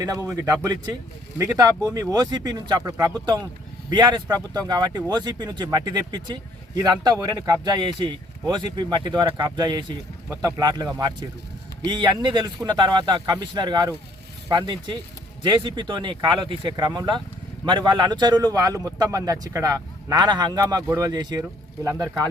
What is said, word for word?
అయిన భూమికి డబ్బులు ఇచ్చి మిగతా భూమి ఓసీపీ నుంచి అప్పుడు ప్రభుత్వం బీఆర్ఎస్ ప్రభుత్వం కాబట్టి ఓసీపీ నుంచి మట్టి తెప్పించి ఇదంతా ఊరిని కబ్జా చేసి ఓసీపీ మట్టి ద్వారా కబ్జా చేసి మొత్తం ప్లాట్లుగా మార్చారు. ఈ అన్నీ తెలుసుకున్న తర్వాత కమిషనర్ గారు స్పందించి జేసీపీతోని కాలువ తీసే క్రమంలో మరి వాళ్ళ అనుచరులు వాళ్ళు మొత్తం మంది వచ్చి ఇక్కడ నానా హంగామా గొడవలు చేశారు. వీళ్ళందరూ